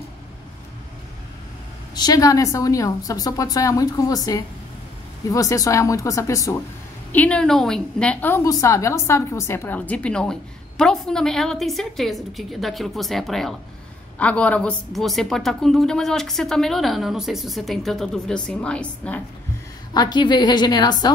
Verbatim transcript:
chegar nessa união. Essa pessoa pode sonhar muito com você e você sonhar muito com essa pessoa. Inner knowing, né? Ambos sabem, ela sabe que você é pra ela. Deep knowing, profundamente, ela tem certeza do que, daquilo que você é pra ela. Agora, você, você pode estar com dúvida, mas eu acho que você tá melhorando. Eu não sei se você tem tanta dúvida assim mais, né? Aqui veio regeneração.